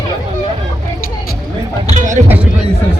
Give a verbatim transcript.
first prize ఇస్తారు